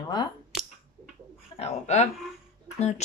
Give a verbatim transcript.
There we go. No